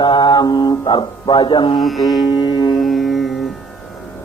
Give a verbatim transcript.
तर्पयन्ति।